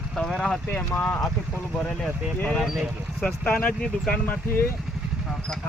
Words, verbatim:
તવેરા હતી એમાં આખી ફૂલ ભરેલી હતી. સસ્તા અનાજની દુકાનમાંથી